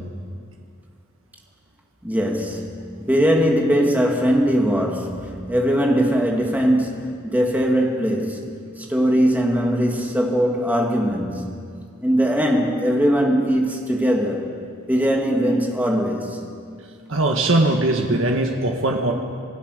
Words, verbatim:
Yes, biryani debates are friendly wars. Everyone def- defends their favorite place. Stories and memories support arguments. In the end, everyone eats together. Biryani wins always. I also noticed biryanis offer